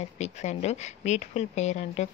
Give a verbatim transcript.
pics and beautiful పేర్ అంటూ